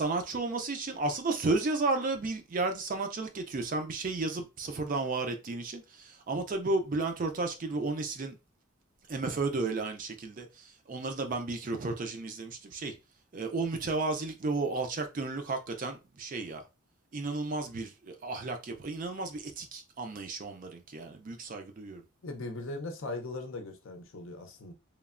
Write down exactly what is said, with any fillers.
sanatçı olması için aslında söz yazarlığı bir yerde sanatçılık getiriyor. Sen bir şey yazıp sıfırdan var ettiğin için. Ama tabii o Bülent Ortaçgil ve o neslin M F Ö de öyle aynı şekilde. Onları da ben bir iki röportajını izlemiştim. Şey, o mütevazilik ve o alçak gönüllülük hakikaten şey ya. İnanılmaz bir ahlak yapı, inanılmaz bir etik anlayışı onlarınki yani. Büyük saygı duyuyorum. Ve birbirlerine saygılarını da göstermiş oluyor aslında.